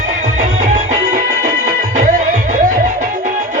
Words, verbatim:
(no speech)